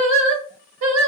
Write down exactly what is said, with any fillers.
(no speech)